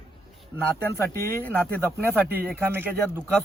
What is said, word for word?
नात्यांसाठी नाते जपण्यासाठी एकामेकाच्या दुःखात